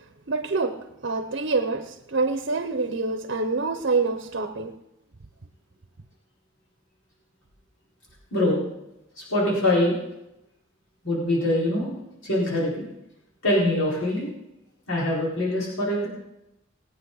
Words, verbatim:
But look, uh, three hours, twenty-seven videos, and no sign of stopping. Bro, Spotify would be the, you know, chill therapy. Tell me your feeling. I have a playlist for everything.